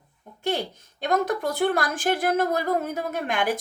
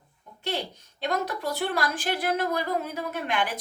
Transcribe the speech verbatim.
ওকে, এবং তো প্রচুর মানুষের জন্য বলবো উনি তোমাকে ম্যারেজ